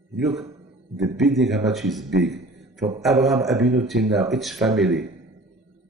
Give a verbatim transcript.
Look, the building, how much is big. From Abraham Abinu till now, each family.